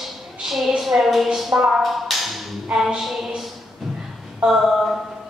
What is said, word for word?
She is very smart, and she is a